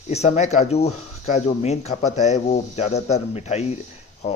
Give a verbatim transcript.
इस समय काजू का जो मेन खपत है वो ज़्यादातर मिठाई